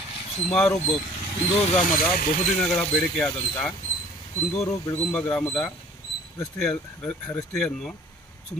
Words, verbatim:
ಸುಮಾರು ಬ ಕುಂದೂರು ಗ್ರಾಮದ ಬಹುದಿನಗಳ ಬೇಡಿಕೆಯಾದಂಥ ಕುಂದೂರು ಬಿಳ್ಗುಂಬ ಗ್ರಾಮದ ರಸ್ತೆಯ ರಸ್ತೆಯನ್ನು